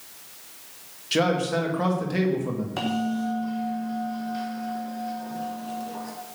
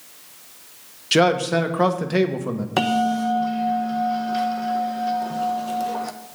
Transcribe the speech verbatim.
Judge sat across the table from them.